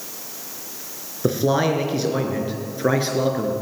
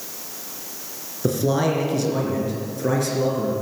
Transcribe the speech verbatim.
The fly in Nicky's ointment, thrice welcome.